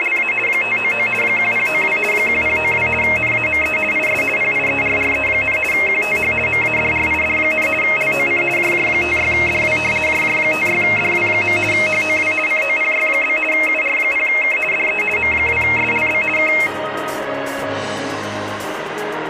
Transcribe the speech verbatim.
(no speech)